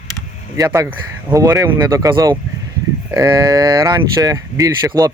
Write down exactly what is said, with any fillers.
я так говорив, не доказав. Е, раніше більше хлопців